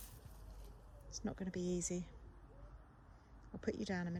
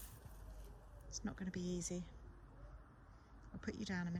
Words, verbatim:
It's not going to be easy. I'll put you down a minute.